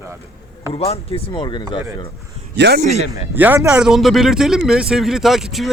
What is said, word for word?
Abi. Kurban kesim organizasyonu. Evet. Yer, yer nerede onu da belirtelim mi sevgili takipçiler?